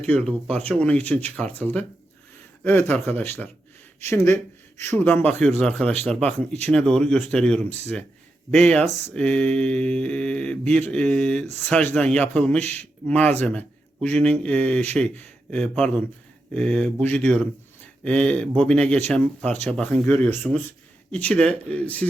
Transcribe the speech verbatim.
gerekiyordu bu parça. Onun için çıkartıldı. Evet arkadaşlar. Şimdi şuradan bakıyoruz arkadaşlar. Bakın içine doğru gösteriyorum size. Beyaz e, bir e, sacdan yapılmış malzeme. Bujinin e, şey e, pardon e, buji diyorum. E, bobine geçen parça bakın görüyorsunuz. İçi de e, siz